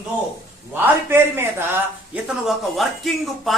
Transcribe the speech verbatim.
వారి పేరు మీద ఇతను ఒక వర్కింగ్